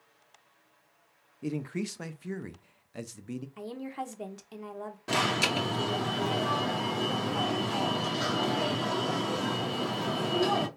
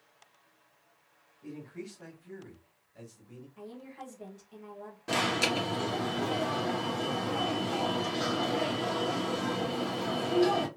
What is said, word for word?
It increased my fury as the beating. I am your husband, and I love you.